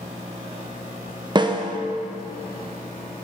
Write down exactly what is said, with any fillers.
(no speech)